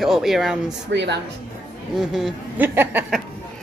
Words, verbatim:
Oh, ear hands. Rear hands. Mm-hmm.